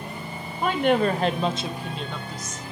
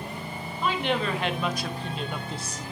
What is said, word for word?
I never had much opinion of this